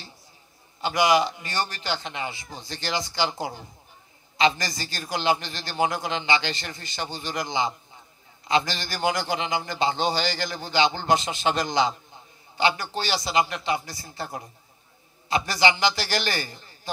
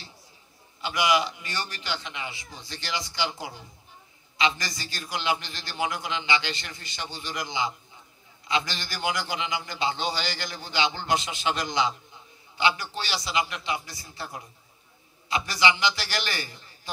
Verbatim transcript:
আমরা নিয়মিত এখানে আসবো, জিকির আজকার করব। আপনি জিকির করলে আপনি যদি মনে করেন নাগাইশের ফিরসা হুজুরের লাভ, আপনি যদি মনে করেন আপনি ভালো হয়ে গেলে বুঝে আবুল বাশার সাহেবের লাভ, তো আপনি কই আছেন? আপনারটা আপনি চিন্তা করেন। আপনি জান্নাতে গেলে